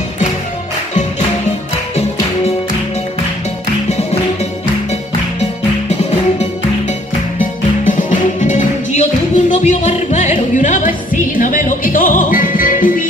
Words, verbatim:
Yo tuve un novio barbero y una vecina me lo quitó.